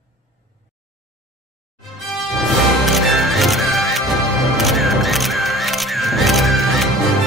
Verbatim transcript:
(no speech)